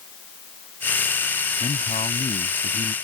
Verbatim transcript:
Chen Hao knew that he